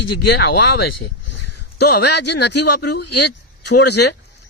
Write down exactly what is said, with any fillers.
જગ્યાએ આવા આવે છે. તો હવે આ જે નથી વાપર્યું એ છોડ છે